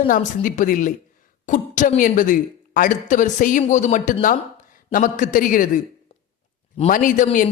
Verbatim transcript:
நாம் சிந்திப்பதில்லை. குற்றம் என்பது அடுத்தவர் செய்யும் போது மட்டும்தான் நமக்கு தெரிகிறது. மனிதம்